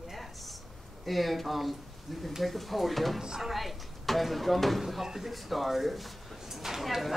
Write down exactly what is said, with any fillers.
Yes. And um, you can take the podium. All right. And the drumming will have to get started. Okay.